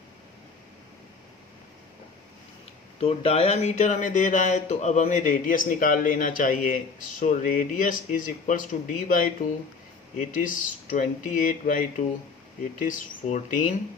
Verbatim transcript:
तो डायामीटर हमें दे रहा है, तो अब हमें रेडियस निकाल लेना चाहिए। So radius is equals to D by two, it is twenty eight by two, it is fourteen